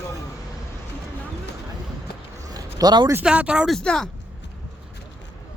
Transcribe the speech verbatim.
তোরা উড়িস না তোরা উড়িস না